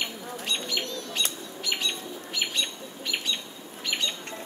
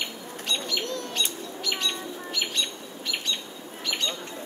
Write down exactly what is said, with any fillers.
(no speech)